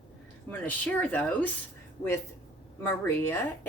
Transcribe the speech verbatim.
I'm going to share those with Maria